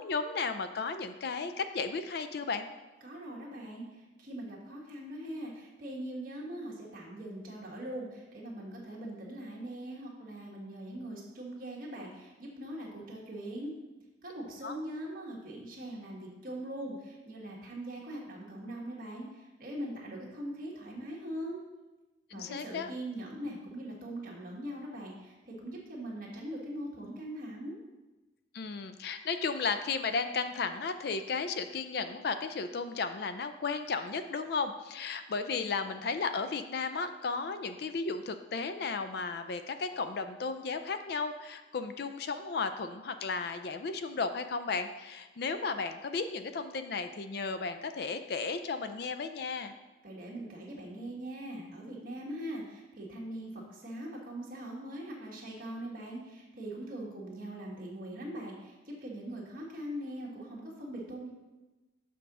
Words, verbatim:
Nhóm nào mà có những cái cách giải quyết hay chưa bạn? Có rồi đó bạn, khi mình gặp khó khăn đó ha, thì nhiều nhóm á, họ sẽ tạm dừng trao đổi luôn để mà mình có thể bình tĩnh lại nè, hoặc là mình nhờ những người trung gian á bạn giúp nối lại cuộc trò chuyện. Có một số nhóm á, họ chuyển sang làm việc chung luôn, như là tham gia các hoạt động cộng đồng đấy bạn, để mình tạo được cái không khí thoải mái hơn. Chính Rồi cái xác sự đó. kiên nhẫn nè, cũng như là tôn trọng lẫn nhau đó bạn, thì cũng giúp cho mình là tránh được cái mâu thuẫn căng thẳng. Ừm, nói chung là khi mà đang căng thẳng á, thì cái sự kiên nhẫn và cái sự tôn trọng là nó quan trọng nhất, đúng hông? Bởi vì là mình thấy là ở Việt Nam á, có những cái ví dụ thực tế nào mà về các cái cộng đồng tôn giáo khác nhau cùng chung sống hòa thuận hoặc là giải quyết xung đột hay không bạn? Nếu mà bạn có biết những cái thông tin này thì nhờ bạn có thể kể cho mình nghe với nha. Vậy để mình kể cho bạn nghe nha, ở Việt Nam á ha, thì thanh niên Phật giáo và Công giáo ở Huế hoặc là Sài Gòn này bạn, thì cũng thường cùng nhau làm thiện nguyện lắm bạn, giúp cho những người khó khăn nè, mà cũng không có phân biệt tôn